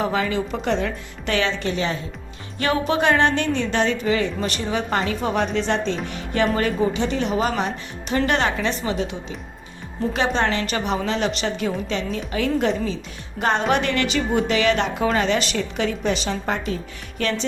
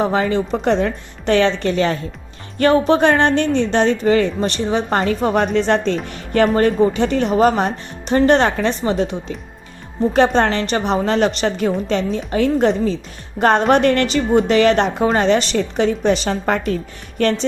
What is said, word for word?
फवारणी उपकरण तयार केले आहे। या उपकरणाने निर्धारित वेळेत मशीनवर पाणी फवारले जाते। यामुळे गोठ्यातील हवामान थंड राखण्यास मदत होते। मुक्या प्राण्यांच्या भावना लक्षात घेऊन त्यांनी ऐन गरमीत गारवा देण्याची बुद्धया दाखवणाऱ्या शेतकरी प्रशांत पाटील यांचे